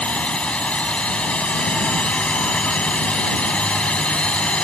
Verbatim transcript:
(no speech)